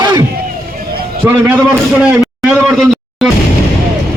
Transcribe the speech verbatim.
చూడండి మీద పడుతుంది, చూడండి మీద పడుతుంది.